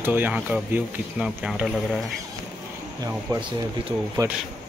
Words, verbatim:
तो यहाँ का व्यू कितना प्यारा लग रहा है। यहाँ ऊपर से अभी तो ऊपर